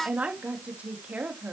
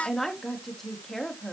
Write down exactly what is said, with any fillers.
And I've got to take care of her.